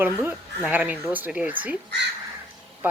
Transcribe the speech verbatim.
குழம்பு நகர மீன் roast ready ஆயிடுச்சு.